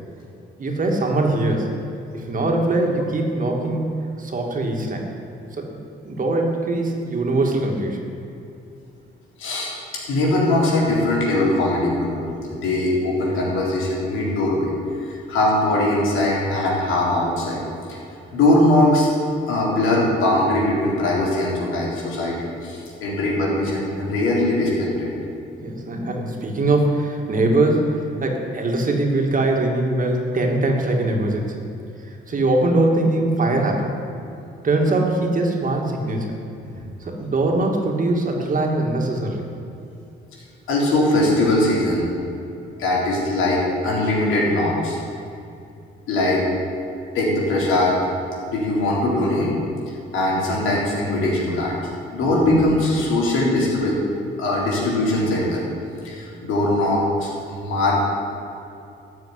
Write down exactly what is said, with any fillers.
You try someone hears. If no reply, you keep knocking softer each time. So door increase universal confusion. Neighbor knocks are different level comedy. They open conversation mid doorway, half body inside and half outside. Door knocks uh, blur boundary between privacy and soci- society. Entry permission rarely respected. Yes, and, and speaking of neighbors, like electricity bill guy ringing bell ten times like an emergency. So you open door thinking fire happened. Turns out he just wants signature. So door knocks produce a lag unnecessarily. Also, festival season that is like unlimited knocks. Like take the prasad. Do you want to donate? And sometimes invitation cards. Door becomes social distribu- uh, distribution center. Door knocks mark